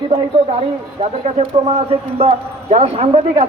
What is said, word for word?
বিবাহিত গাড়ি যাদের কাছে প্রমাণ আছে কিংবা যারা সাংবাদিক